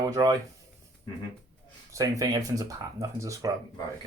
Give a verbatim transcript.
Dry. Mm-hmm. Same thing, everything's a pat, nothing's a scrub. Right, okay.